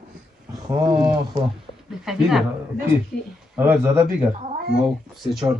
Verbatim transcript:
خو خو بگیر کی آقا زاده بگیر ما سه چهار